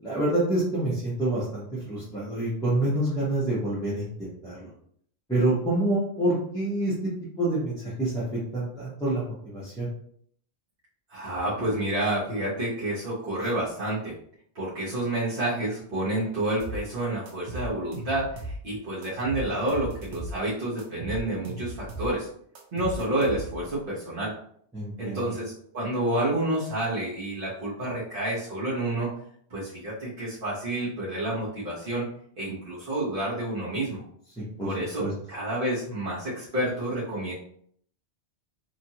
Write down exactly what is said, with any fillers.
La verdad es que me siento bastante frustrado y con menos ganas de volver a intentarlo. Pero, ¿cómo por qué este tipo de mensajes afectan tanto la motivación? Ah, pues mira, fíjate que eso ocurre bastante, porque esos mensajes ponen todo el peso en la fuerza de voluntad y pues dejan de lado lo que los hábitos dependen de muchos factores, no solo del esfuerzo personal. Entiendo. Entonces, cuando algo no sale y la culpa recae solo en uno, pues fíjate que es fácil perder la motivación e incluso dudar de uno mismo. Sí, por Por eso, supuesto. cada vez más expertos recomiendan